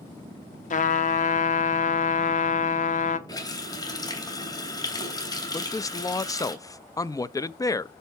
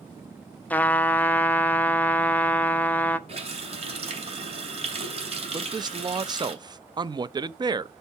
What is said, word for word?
But this law itself, on what did it bear?